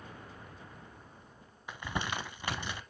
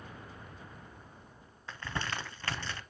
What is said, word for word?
(no speech)